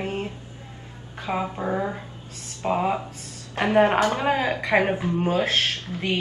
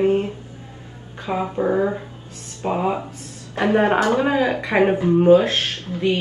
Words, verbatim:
copper spots. And then I'm gonna kind of mush the